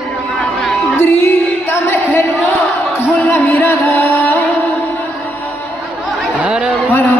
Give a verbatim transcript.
Grítame que no con la mirada. Para